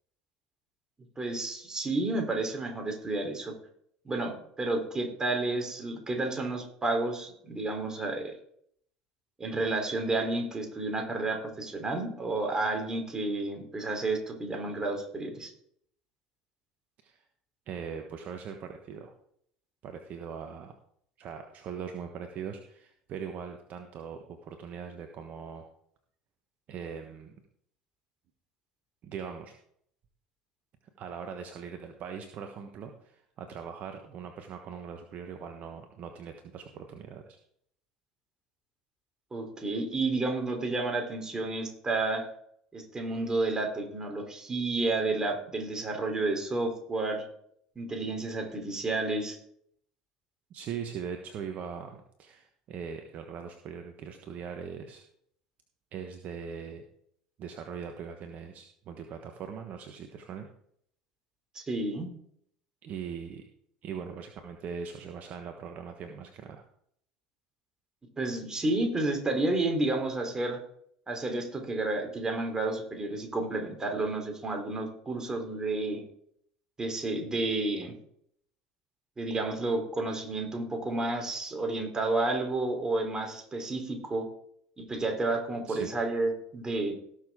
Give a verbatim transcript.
Pues sí, me parece mejor estudiar eso. Bueno, pero ¿qué tal es, qué tal son los pagos, digamos, eh, en relación de alguien que estudia una carrera profesional o a alguien que pues hace esto que llaman grados superiores? Eh, pues suele ser parecido, parecido a, o sea, sueldos muy parecidos, pero igual tanto oportunidades de como, em, digamos, a la hora de salir del país, por ejemplo, a trabajar, una persona con un grado superior igual no, no tiene tantas oportunidades. Ok, y digamos, ¿no te llama la atención esta, este mundo de la tecnología, de la, del desarrollo de software, inteligencias artificiales? Sí, sí, de hecho iba, eh, el grado superior que quiero estudiar es, es de desarrollo de aplicaciones multiplataforma, no sé si te suena. Sí. Y, y bueno, básicamente eso se basa en la programación más que nada. Pues sí, pues estaría bien, digamos, hacer, hacer esto que, gra- que llaman grados superiores y complementarlo, no sé, con algunos cursos de, de, ese- de, de, digámoslo, conocimiento un poco más orientado a algo o en más específico, y pues ya te vas como por esa Sí. área de